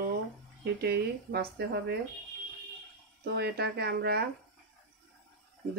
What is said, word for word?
হিটেই ভাজতে হবে। তো এটাকে আমরা